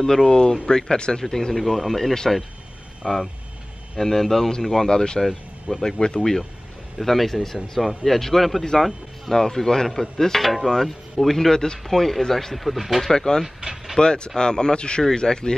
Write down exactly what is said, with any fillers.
little brake pad sensor thing is gonna go on the inner side, um, and then the other one's gonna go on the other side, with, like with the wheel, if that makes any sense. So yeah, just go ahead and put these on. Now if we go ahead and put this back on, what we can do at this point is actually put the bolts back on, but um, I'm not too sure exactly